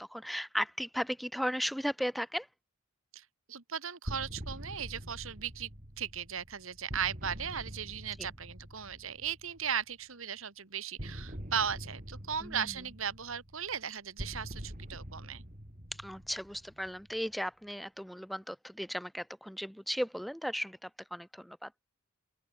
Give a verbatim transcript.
তখন আর্থিকভাবে কি ধরনের সুবিধা পেয়ে থাকেন? উৎপাদন খরচ কমে এই যে ফসল বিক্রি থেকে দেখা যায় যে আয় বাড়ে, আর এই যে ঋণের জি। চাপটা কিন্তু কমে যায়। এই তিনটি আর্থিক সুবিধা সবচেয়ে বেশি পাওয়া যায়। তো কম হুম। রাসায়নিক ব্যবহার করলে দেখা যায় যে স্বাস্থ্য ঝুঁকিটাও কমে। আচ্ছা, বুঝতে পারলাম। তো এই যে আপনি এত মূল্যবান তথ্য দিয়ে যে আমাকে এতক্ষণ যে বুঝিয়ে বললেন তার জন্য কিন্তু আপনাকে অনেক ধন্যবাদ।